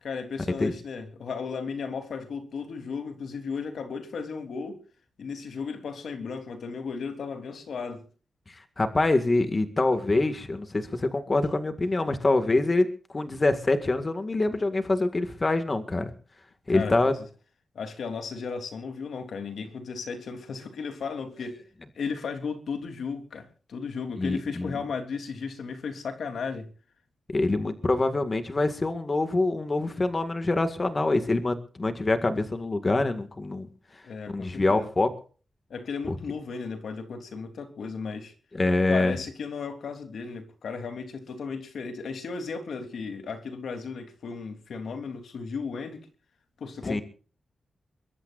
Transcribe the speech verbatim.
Cara, é Aí impressionante, tem... né? O o Lamine Yamal faz gol todo jogo, inclusive hoje acabou de fazer um gol e nesse jogo ele passou em branco, mas também o goleiro estava abençoado. Rapaz, e, e talvez, eu não sei se você concorda com a minha opinião, mas talvez ele, com dezessete anos, eu não me lembro de alguém fazer o que ele faz, não, cara. Ele Cara, tá. nossa, acho que a nossa geração não viu, não, cara. Ninguém com dezessete anos fazia o que ele faz, não, porque ele faz gol todo jogo, cara. Todo jogo. O que ele E, fez com o Real Madrid esses dias também foi sacanagem. Ele muito provavelmente vai ser um novo, um novo fenômeno geracional aí, se ele man- mantiver a cabeça no lugar, né? Não, não, É não desviar o complicado. foco, É porque ele é muito porque novo ainda, né? Pode acontecer muita coisa, mas é, parece que não é o caso dele, né? O cara realmente é totalmente diferente. A gente tem um exemplo aqui, aqui do Brasil, né? Que foi um fenômeno que surgiu, o Endrick. Pô, você sim,